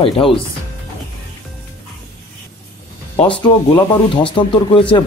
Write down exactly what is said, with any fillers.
White house. অস্ত্র ও গোলাবারুদ হস্তান্তর করেছে